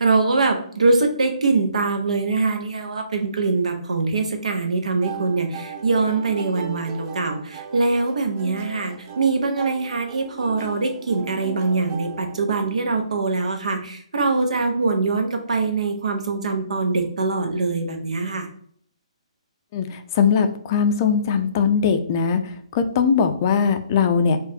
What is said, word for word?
เราก็แบบรู้สึกได้กลิ่นตามเลยนะคะเนี่ยว่าเป็นกลิ่นแบบของเทศกาลที่ทำให้คุณเนี่ยย้อนไปในวันวานเก่าๆแล้วแบบเนี้ยค่ะมีบ้างไหมคะที่พอเราได้กลิ่นอะไรบางอย่างในปัจจุบันที่เราโตแล้วอะค่ะเราจะหวนย้อนกลับไปในความทรงจำตอนเด็กตลอดเลยแบบเนี้ยค่ะอืมสำหรับความทรงจำตอนเด็กนะก็ต้องบอกว่าเราเนี่ย